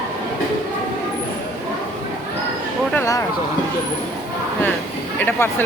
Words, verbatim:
ওটা লাস্ট হ্যাঁ এটা পার্সেল